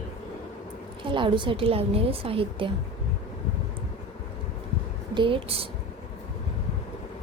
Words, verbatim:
ह्या लाडूसाठी लागणारे साहित्य: डेट्स,